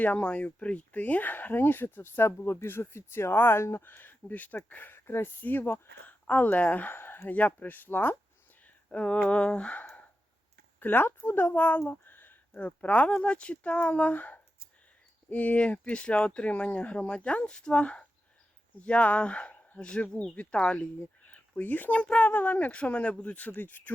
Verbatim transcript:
Я маю прийти. Раніше це все було більш офіціально, більш так красиво. Але я прийшла, е- клятву давала, е- правила читала. І після отримання громадянства я живу в Італії по їхнім правилам. Якщо мене будуть садити в тюрму,